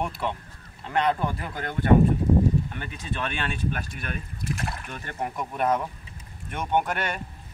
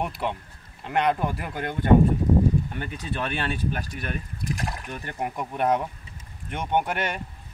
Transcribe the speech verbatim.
बहुत कम आम आठू अधिक करने को चाहूँ आम किसी जरी आनी प्लास्टिक जरी जो थे पंख पूरा हम जो पंखरे